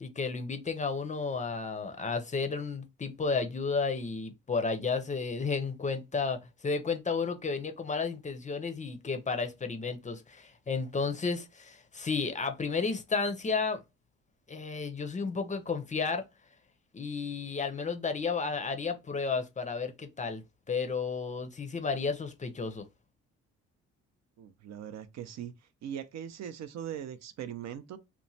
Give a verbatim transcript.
y que lo inviten a uno a, a hacer un tipo de ayuda y por allá se den cuenta, se dé cuenta uno que venía con malas intenciones y que para experimentos. Entonces, sí, a primera instancia, eh, yo soy un poco de confiar y al menos daría, ha- haría pruebas para ver qué tal, pero sí se me haría sospechoso. Uf, la verdad es que sí. Y ya que dices eso de, de experimentos.